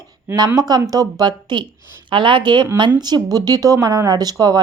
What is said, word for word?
నమ్మకంతో, భక్తి అలాగే మంచి బుద్ధితో మనం నడుచుకోవాలి.